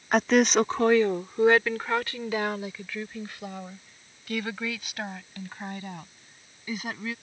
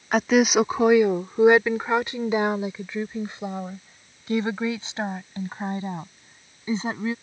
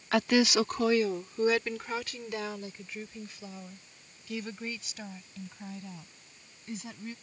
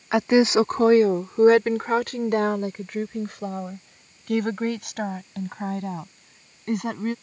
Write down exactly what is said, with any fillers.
At this O Koyo, who had been crouching down like a drooping flower, gave a great start and cried out, "Is that really